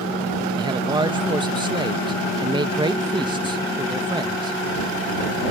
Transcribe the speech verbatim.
They had a large force of slaves and made great feasts for their friends.